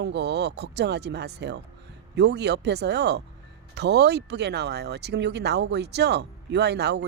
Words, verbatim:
그런 거 걱정하지 마세요. 여기 옆에서요 더 이쁘게 나와요. 지금 여기 나오고 있죠? 이 아이 나오고